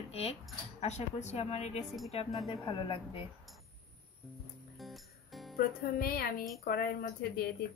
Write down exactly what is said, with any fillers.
Egg. আশা করছি আমার এই রেসিপিটা আপনাদের ভালো লাগবে। প্রথমে আমি কড়াইয়ের মধ্যে দিয়ে দিই